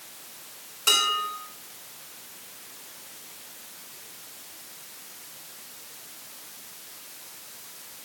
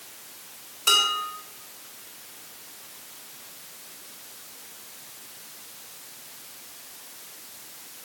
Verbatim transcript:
(no speech)